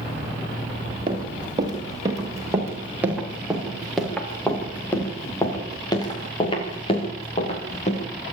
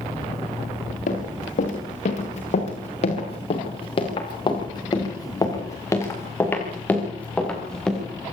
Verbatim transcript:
(no speech)